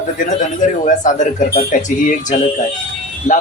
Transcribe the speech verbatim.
पद्धतीनं धनगरी ओव्या सादर करतात त्याची ही एक झलक आहे.